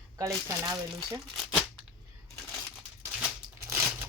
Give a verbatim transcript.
Collection આવેલું છે.